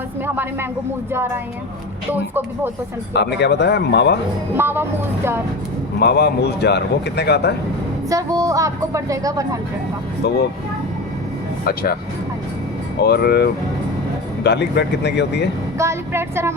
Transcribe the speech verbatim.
इसमें हमारे मैंगो मूस जार आए हैं तो उसको भी बहुत पसंद किया। आपने क्या बताया? मावा मावा मूस जार। मावा मूस जार वो कितने का आता है सर? वो आपको पड़ जाएगा वन हंड्रेड का। तो वो अच्छा। और गार्लिक ब्रेड कितने की होती है? Garlic bread sir